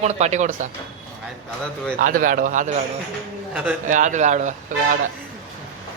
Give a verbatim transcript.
party ಕೊಡ್ಸ ಅದು ಬೇಡ ಅದು ಬೇಡ ಅದು ಬೇಡ ಬೇಡ